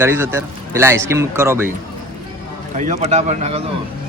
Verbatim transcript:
કરીશું અત્યારે પેલા આઈસ્ક્રીમ કરો ભાઈ ખાઈ જાઓ ફટાફટ નાખો તો